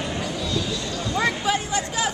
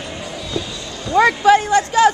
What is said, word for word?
Work, buddy. Let's go.